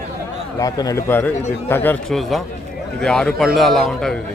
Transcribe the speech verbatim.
లాక్కొని వెళ్ళిపోయారు. ఇది టగర్ చూద్దాం. ఇది ఆరు పళ్ళు అలా ఉంటుంది. ఇది